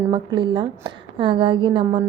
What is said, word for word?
ಹೆಣ್ಮಕ್ಳಿಲ್ಲ, ಹಾಗಾಗಿ ನಮ್ಮನ್ನು